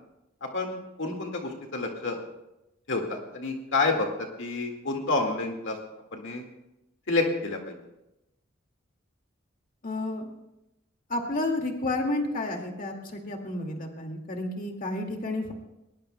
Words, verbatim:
आपण कोणकोणत्या गोष्टीचं लक्ष ठेवतात आणि काय बघतात की कोणतं ऑनलाईन क्लास आपण सिलेक्ट केल्या पाहिजे? अ, आपलं रिक्वायरमेंट काय आहे त्या ॲपसाठी आपण बघितलं पाहिजे. कारण की काही ठिकाणी